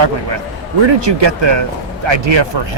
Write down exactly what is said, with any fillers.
struggling with. Where did you get the idea for